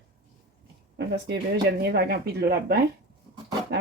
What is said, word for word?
Parce que j'aime bien la gampi de l'eau là-bas.